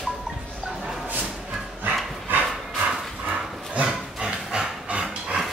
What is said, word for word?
(no speech)